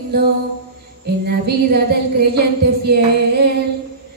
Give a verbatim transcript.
en la vida del creyente fiel.